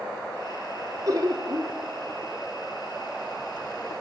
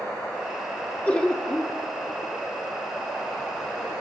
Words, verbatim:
(no speech)